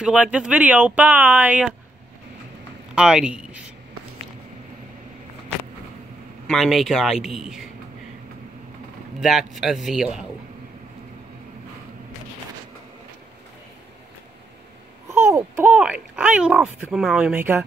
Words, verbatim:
if you like this video. Bye. I Ds. My maker I D. That's a zero. Oh boy, I love Super Mario Maker.